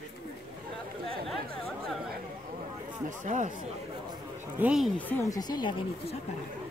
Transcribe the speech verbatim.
massaaž. ei, see on see seljavenitusaparat.